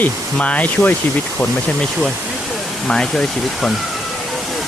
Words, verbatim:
ไม้ช่วยชีวิตคนไม่ใช่ไม่ช่วยไม้ช่วยชีวิตคน